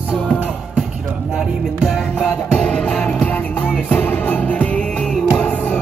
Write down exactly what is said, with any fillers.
날이면 날마다 오는 날이 향해 오늘 소리꾼들이